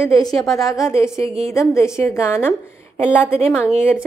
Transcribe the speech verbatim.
ദേശീയ പതാക, ദേശീയ ഗീതം, ദേശീയ ഗാനം എല്ലാത്തിനെയും അംഗീകരിച്ച